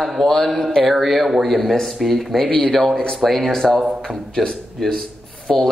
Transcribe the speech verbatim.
One area where you misspeak, maybe you don't explain yourself just just fully.